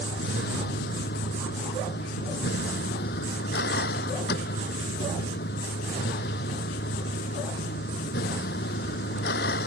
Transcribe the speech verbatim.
(no speech)